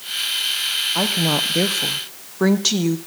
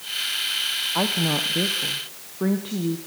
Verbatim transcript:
I cannot, therefore, bring to you